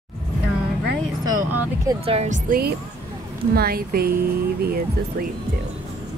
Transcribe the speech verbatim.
Alright, so all the kids are asleep. My baby is asleep too.